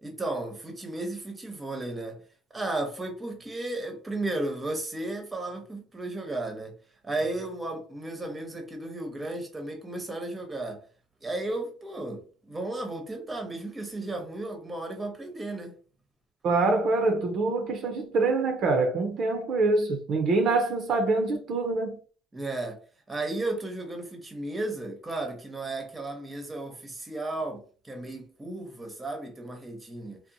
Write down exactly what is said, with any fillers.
Então, fute-mesa e futevôlei, né? Ah, foi porque, primeiro, você falava pra pra eu jogar, né? Aí uma- meus amigos aqui do Rio Grande também começaram a jogar. E aí eu, pô, vamos lá, vamos tentar. Mesmo que eu seja ruim, alguma hora eu vou aprender, né? Claro, claro, é tudo uma questão de treino, né, cara? É com o tempo isso. Ninguém nasce sabendo de tudo, né? É, aí eu tô jogando fute-mesa, claro que não é aquela mesa oficial, que é meio curva, sabe? Tem uma redinha.